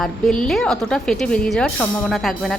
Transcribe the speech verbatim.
আর বেললে অতটা ফেটে বেরিয়ে যাওয়ার সম্ভাবনা থাকবে না।